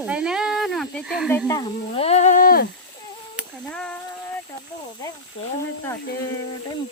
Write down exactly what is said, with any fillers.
ไปเนอะนอนเต้นได้ตามเออไปเนอะจะบู๊ได้เก๋ไม่ต่อเจได้